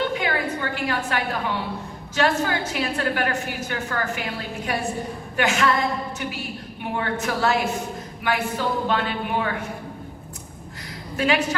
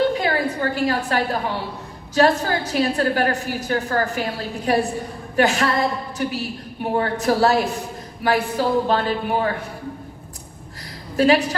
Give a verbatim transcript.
Parents working outside the home just for a chance at a better future for our family, because there had to be more to life. My soul wanted more. The next